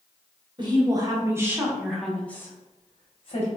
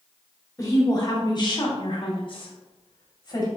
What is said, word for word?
But he will have me shut, your highness, said